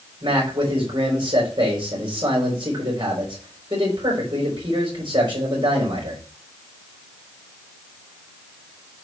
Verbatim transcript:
Mac, with his grim, set face and his silent, secretive habits, fitted perfectly to Peter's conception of a dynamiter.